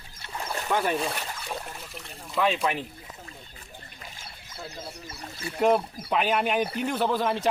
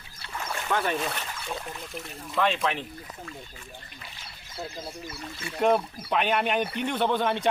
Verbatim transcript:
पाच आहे पाणी पाणी इतकं पाणी आम्ही तीन दिवसापासून आम्ही